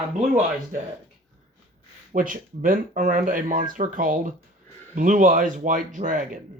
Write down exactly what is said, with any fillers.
Blue Eyes deck, which been around a monster called Blue Eyes White Dragon.